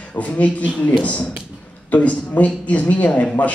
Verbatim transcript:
в некий лес. То есть мы изменяем маршрут.